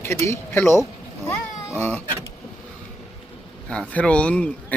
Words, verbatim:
캐디, 헬로. 어, 어. 자, 새로운